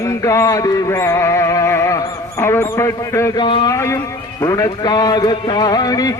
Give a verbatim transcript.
அவர் பட்ட காயம் உனக்காகத்தானே